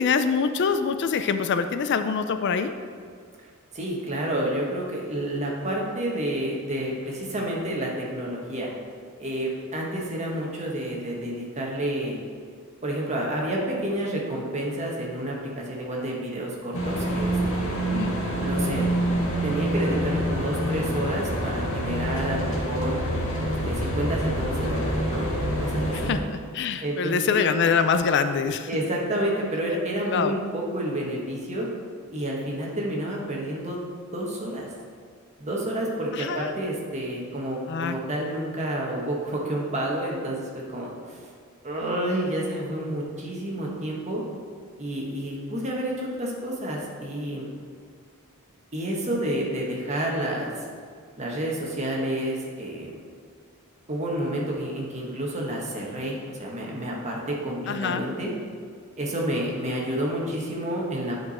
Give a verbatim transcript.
Tienes muchos, muchos ejemplos. A ver, ¿tienes algún otro por ahí? Sí, claro, yo creo que la parte de de precisamente la tecnología, eh, antes era mucho de de dedicarle, por ejemplo, ha había pequeñas recompensas en una aplicación igual de videos cortos que, este, no sé, tenía que dedicarle como dos, tres horas para generar a lo mejor, este, cincuenta centavos de dólar, ¿no? Cosas así. Pero el deseo de Entonces ganar era más grande. exactamente, pero era era muy Guau. poco el beneficio y al final terminaba perdiendo dos horas. dos horas porque Ajá. aparte, este, como como Ah. tal nunca hubo como que un pago, entonces fue como, ay, ya se me fue muchísimo tiempo y y pude haber hecho otras cosas. Y y eso de de dejar las las redes sociales, eh, hubo un momento que en que incluso las cerré, o sea, me me aparté Ajá. completamente. Eso me me ayudó muchísimo en la